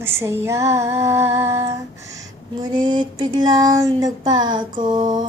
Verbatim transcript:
Masaya, ngunit biglang nagbago.